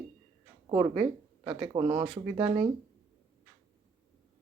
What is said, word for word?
করবে, তাতে কোনো অসুবিধা নেই।